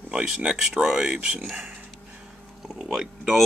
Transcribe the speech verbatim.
nice neck stripes and like dog